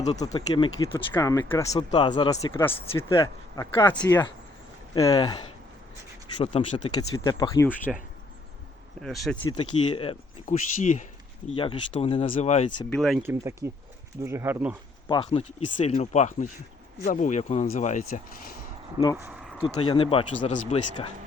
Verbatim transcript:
Тут такими квіточками, красота. Зараз якраз цвіте акація. Е, що там ще таке цвіте пахнюще? Е, ще ці такі е, кущі, як же ж то вони називаються, біленьким такі, дуже гарно пахнуть і сильно пахнуть. Забув, як воно називається. Ну, тут я не бачу зараз зблизька.